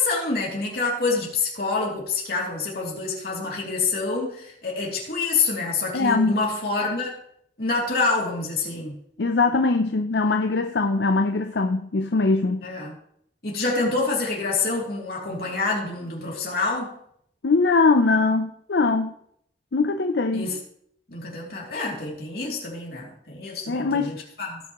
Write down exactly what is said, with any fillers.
né? Que nem aquela coisa de psicólogo ou psiquiatra, não sei qual dos dois, que faz uma regressão. É, é tipo isso, né? Só que é. de uma forma natural, vamos dizer assim. Exatamente. É uma regressão. É uma regressão. Isso mesmo. É. E tu já tentou fazer regressão com um acompanhado do, do profissional? Não, não. Não. Nunca tentei. Isso. Nunca tentaram. É, tem, tem isso também, né? Tem isso também. É, mas... Tem gente que faz.